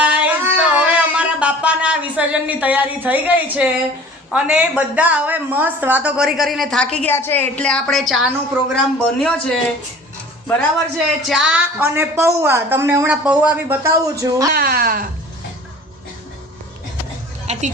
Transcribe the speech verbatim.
guys તો હવે અમારા બાપાના વિસર્જનની તૈયારી થઈ ગઈ છે અને બધા હવે મસ્ત વાતો કરી કરીને થાકી ગયા છે એટલે આપણે ચાનો પ્રોગ્રામ બન્યો છે બરાબર છે ચા અને પૌવા તમને હમણાં પૌવા બી બતાવું છું આથી